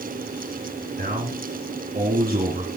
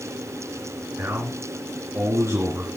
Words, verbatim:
Now, all is over.